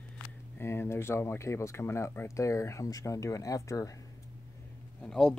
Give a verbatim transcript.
And there's all my cables coming out right there. I'm just going to do an after, an all